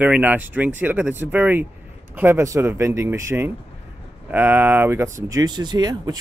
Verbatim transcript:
Very nice drinks here. Look at this, it's a very clever sort of vending machine. Uh, we got some juices here, which